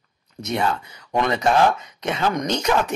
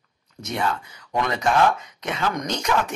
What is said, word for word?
जी हाँ, उन्होंने कहा कि हम नहीं चाहते